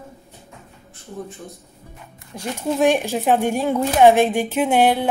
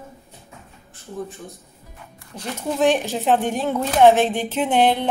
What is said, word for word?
Je trouve autre chose. J'ai trouvé, je vais faire des linguines avec des quenelles.